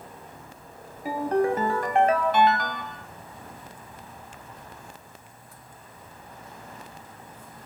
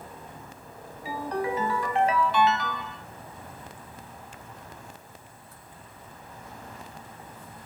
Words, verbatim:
(no speech)